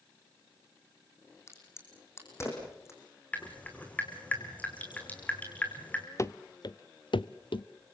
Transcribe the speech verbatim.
(no speech)